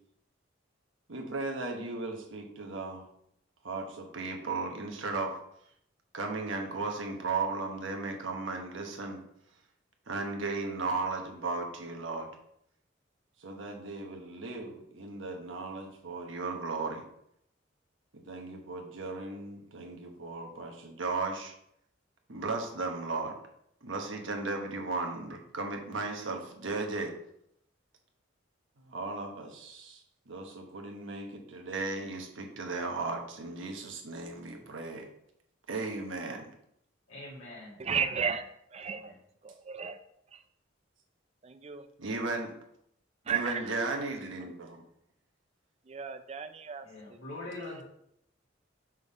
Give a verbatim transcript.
We pray that you will speak to the hearts of people. Instead of coming and causing problems, they may come and listen and gain knowledge about you, Lord, so that they will live in that knowledge for your glory. We thank you for Jarin. Thank you for Pastor Josh. Bless them, Lord. Bless each and every one. Commit myself, J J, all of us, those who couldn't make it today, you speak to their hearts. In Jesus' name we pray. Amen. Amen. Amen. Thank you. Even, even Jani didn't come. Yeah, Jani asked. Yeah,